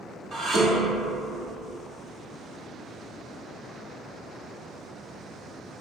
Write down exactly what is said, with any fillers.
(no speech)